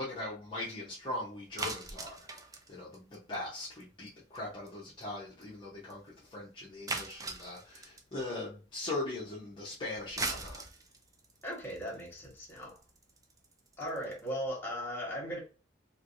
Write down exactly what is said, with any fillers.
look at how mighty and strong we Germans are. You know, the, the best. We beat the crap out of those Italians, even though they conquered the French and the English and the, the Serbians and the Spanish and whatnot. Okay, that makes sense now. All right, well, uh, I'm going to